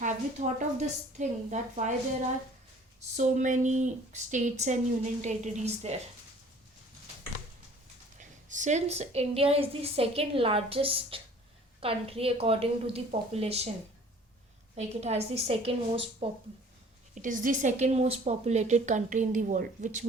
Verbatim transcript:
have you thought of this thing, that why there are so many states and union territories there? Since India is the second largest country according to the population, like it has the second most pop, it is the second most populated country in the world, which